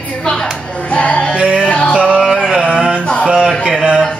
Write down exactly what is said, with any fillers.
This tolerance fucking up.